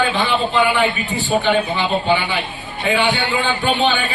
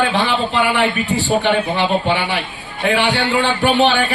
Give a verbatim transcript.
ভাঙাব পারা নাই, ব্রিটিশ সরকারে ভাঙাব পারা নাই। এই রাজেন্দ্রনাথ ব্রহ্ম আর